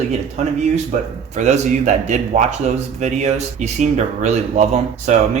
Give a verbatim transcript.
get a ton of views, but for those of you that did watch those videos, you seem to really love them. So make